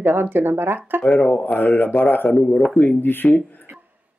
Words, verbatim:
davanti a una baracca. Ero alla baracca numero quindici.